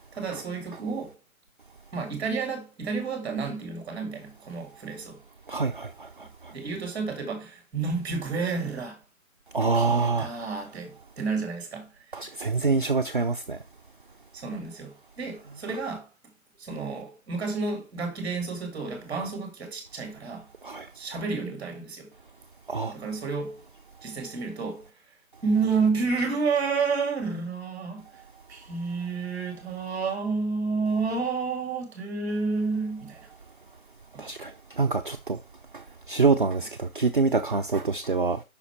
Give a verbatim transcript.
ただそういう曲を、まあ、イタリアだイタリア語だったら何て言うのかなみたいな、このフレーズを。はいはいはいはい。で言うとしたら、例えば「ノンピュクエッラ」あーってなるじゃないですか。確かに全然印象が違いますね。そうなんですよ。でそれがその昔の楽器で演奏するとやっぱ伴奏楽器がちっちゃいから喋るように歌えるんですよ。あだからそれを実践してみると「ノンピュクエッラピエターテ」みたいな。確かになんかちょっと素人なんですけど聞いてみた感想としては